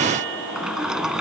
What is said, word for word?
(no speech)